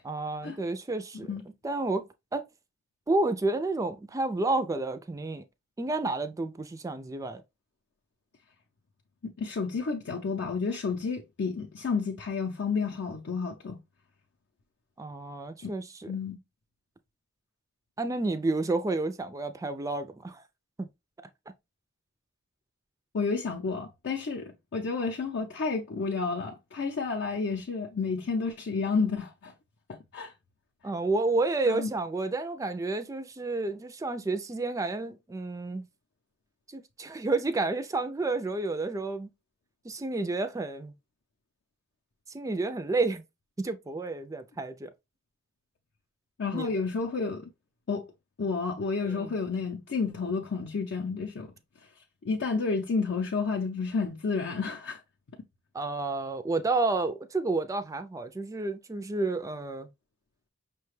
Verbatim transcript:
啊，对，确实，嗯。但我哎，不过我觉得那种拍 vlog 的肯定应该拿的都不是相机吧？嗯手机会比较多吧，我觉得手机比相机拍要方便好多好多。啊，确实。嗯。啊，那你比如说会有想过要拍 vlog 吗？我有想过，但是我觉得我的生活太无聊了，拍下来也是每天都是一样的。嗯，我我也有嗯。想过，但是我感觉就是就上学期间感觉，嗯，就就尤其感觉上课的时候，有的时候就心里觉得很心里觉得很累，就不会再拍这。你呢？然后有时候会有我我我有时候会嗯。有那种镜头的恐惧症，就是一旦对着镜头说话就不是很自然了。呃，我倒这个我倒还好，就是就是呃。